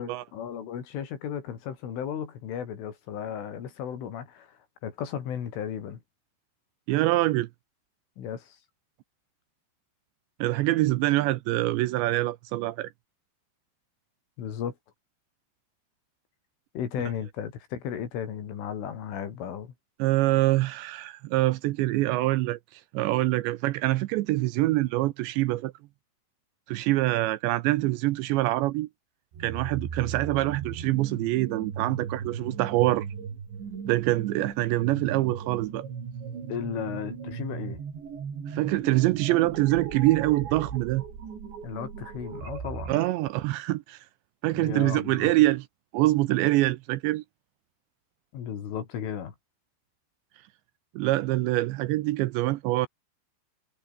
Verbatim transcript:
اه. اه، لو جريت شاشة كده كان سامسونج ده برضه كان جامد يا اسطى، ده لسه برضه معاه، كان اتكسر مني تقريبا. يا راجل، يس. الحاجات دي صدقني واحد آه، بيزعل عليها لو حصل لها حاجة. بالظبط. ايه لا. تاني انت تفتكر، ايه تاني اللي معلق معاك بقى؟ آه، آه، افتكر ايه اقول لك اقول لك فاك... انا فاكر التلفزيون اللي هو التوشيبا، فاكره؟ توشيبا، كان عندنا تلفزيون توشيبا العربي. كان واحد، كان ساعتها بقى ال واحد وعشرين بوصه دي ايه ده، انت عندك واحد وعشرين بوصه ده حوار. ده كان احنا جبناه في الاول خالص بقى. ال- التوشيبا ايه؟ فاكر تلفزيون توشيبا اللي هو التلفزيون الكبير قوي الضخم ده؟ اللي هو التخين، اه طبعا. اه. فاكر يا التلفزيون الله. والاريال، واظبط الاريال، فاكر؟ بالظبط كده. لا ده ال- الحاجات دي كانت زمان حوار.